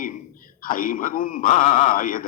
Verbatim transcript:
ഹൈമകുംഭായ